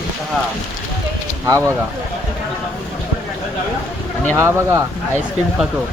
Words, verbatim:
हा बघा आणि हा बघा आईस्क्रीम खातो.